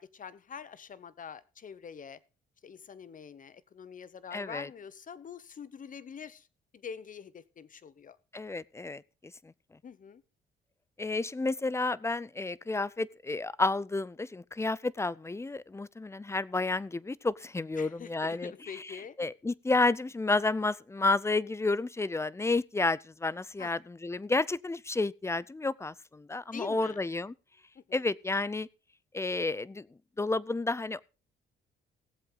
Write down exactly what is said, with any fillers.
geçen her aşamada çevreye, işte, insan emeğine, ekonomiye zarar Evet. vermiyorsa bu sürdürülebilir bir dengeyi hedeflemiş oluyor. Evet, evet, kesinlikle. Hı hı. Eee, şimdi mesela ben, eee, kıyafet, eee, aldığımda şimdi kıyafet almayı muhtemelen her bayan gibi çok seviyorum. Yani, Peki. eee, ihtiyacım şimdi bazen maz mağazaya giriyorum, şey diyorlar, "Neye ihtiyacınız var, nasıl Hah. yardımcı olayım?" Gerçekten hiçbir şeye ihtiyacım yok aslında ama Değil mi? oradayım. Hı hı. Evet, yani, eee, dü dolabında, hani